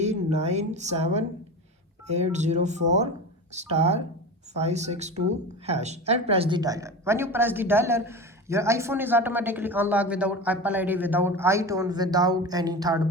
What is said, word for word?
Nine seven eight zero four star five six two hash and press the dialer. When you press the dialer, your iPhone is automatically unlocked without Apple I D, without iTunes, without any third